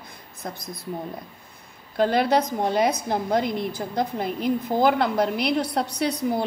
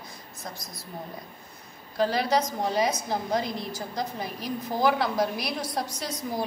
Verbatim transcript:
सबसे स्मॉल है। Colour the smallest number in each of the following, in four number में जो सबसे स्मॉल